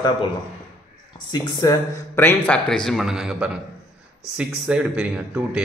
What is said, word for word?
போடலாம். சிக்ஸை prime factorisation பண்ணுங்க. இங்கே பாருங்கள், சிக்ஸை இப்படி பெரியங்க டூ டேபிள்